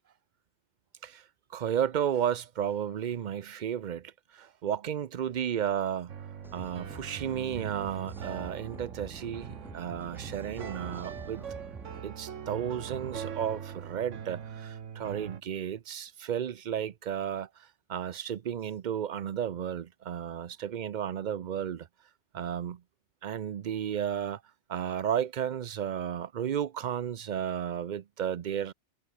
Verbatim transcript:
Kyoto was probably my favorite. Walking through the uh, uh, Fushimi uh, uh, Intatashi uh, Shrine uh, with its thousands of red turret gates felt like uh, uh, stepping into another world. Uh, stepping into another world, um, and the uh, uh, Roykans, uh, Ryukans uh, with uh, their